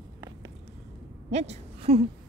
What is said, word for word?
Нет?